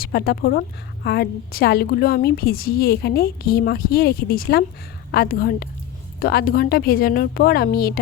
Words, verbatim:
তেজপাতা ফোড়ন আর চালগুলো আমি ভিজিয়ে এখানে ঘি মাখিয়ে রেখে দিয়েছিলাম আধ ঘন্টা। তো আধ ঘন্টা ভেজানোর পর আমি এটা